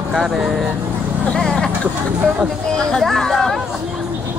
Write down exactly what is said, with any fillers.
Karen.